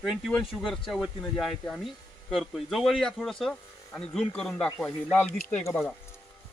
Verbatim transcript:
Twenty one शुगर्सच्या वतीनं जे आहे ते आम्ही करतोय. जवळ या थोडंसं आणि झूम करून दाखवा. हे लाल दिसतंय का बघा.